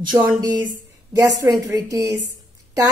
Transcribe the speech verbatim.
jaundice, gastroenteritis,